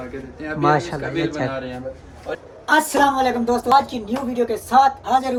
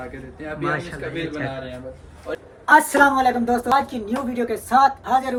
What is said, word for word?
माशाल्लाह बना रहे हैं। अस्सलाम वालेकुम दोस्तों, आज की न्यू वीडियो के साथ हाजिर